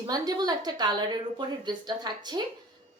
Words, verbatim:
demandable একটা কালারের উপরে ড্রেসটা থাকছে,